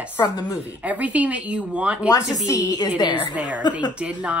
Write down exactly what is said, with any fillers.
from the movie. Everything that you want, want it to, to be, see is it there. Is there. They did not